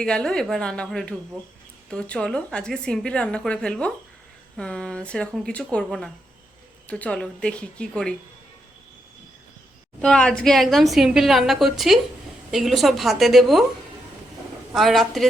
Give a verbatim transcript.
গেল, এবার রান্নাঘরে ঢুকবো। তো চলো আজকে সিম্পল রান্না করে ফেলবো, সেরকম কিছু করব না। তো চলো দেখি কি করি। তো আজকে একদম সিম্পল রান্না করছি, এগুলো সব ভাতে দেব আর রাত্রে